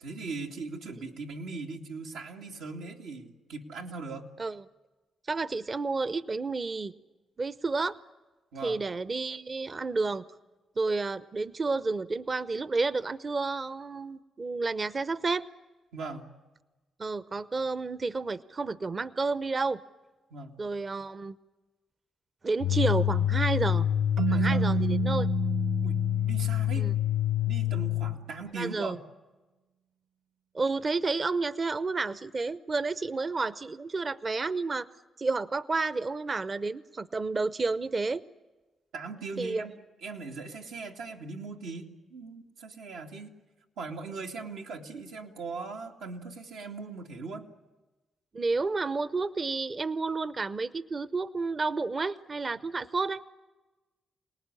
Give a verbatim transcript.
Thế thì chị cứ chuẩn bị tí bánh mì đi chứ sáng đi sớm thế thì kịp ăn sao được. Ừ, chắc là chị sẽ mua ít bánh mì với sữa thì Vâng. để đi ăn đường. Rồi à, đến trưa dừng ở Tuyên Quang thì lúc đấy là được ăn trưa, ừ, là nhà xe sắp xếp. Vâng. Ờ, có cơm thì không phải không phải kiểu mang cơm đi đâu. Vâng. Rồi um, đến chiều khoảng hai giờ, khoảng hai hai giờ. giờ thì đến nơi. Ui, đi xa Ừ, đấy. Đi tầm khoảng tám ba tiếng cơ. giờ. Ừ, thấy thấy ông nhà xe ông mới bảo chị thế. Vừa nãy chị mới hỏi, chị cũng chưa đặt vé nhưng mà chị hỏi qua qua thì ông ấy bảo là đến khoảng tầm đầu chiều như thế. Tám tiếng thì Thì em em lại dậy xe xe chắc em phải đi mua tí xe xe à thì hỏi mọi người xem mấy cả chị xem có cần thuốc xe xe em mua một thể luôn. nếu mà mua thuốc thì em mua luôn cả mấy cái thứ thuốc đau bụng ấy hay là thuốc hạ sốt ấy.